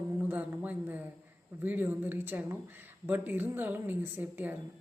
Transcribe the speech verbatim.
முன்னுதாரணமாக இந்த வீடியோ வந்து ரீச் ஆகணும். பட் இருந்தாலும் நீங்கள் சேஃப்டியாக இருங்க.